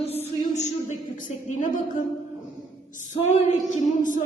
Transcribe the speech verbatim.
Suyun şuradaki yüksekliğine bakın. Sonraki mum